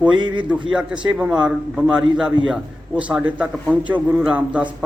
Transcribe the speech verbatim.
ਕੋਈ ਵੀ ਦੁਖੀ ਆ, ਕਿਸੇ ਬਿਮਾਰ ਬਿਮਾਰੀ ਦਾ ਵੀ ਆ, ਉਹ ਸਾਡੇ ਤੱਕ ਪਹੁੰਚੋ। ਗੁਰੂ ਰਾਮਦਾਸ